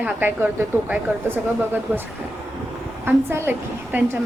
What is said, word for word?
हा काय करतोय, तो काय करतो, सगळं बघत बसतो. आम्ही चाललं की त्यांच्या